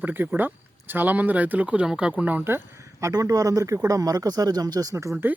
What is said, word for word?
ఇప్పటికీ కూడా చాలామంది రైతులకు జమ కాకుండా ఉంటే అటువంటి వారందరికీ కూడా మరొకసారి జమ చేసినటువంటి